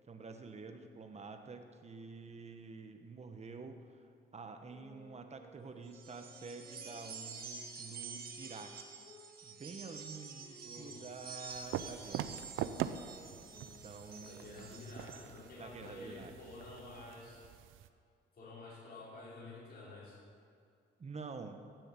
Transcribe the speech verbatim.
que é um brasileiro diplomata que morreu a, em um ataque terrorista à sede da ONU no Iraque, bem ali no início da, da guerra. Então, é, da guerra do Iraque. Foram as tropas americanas? Não.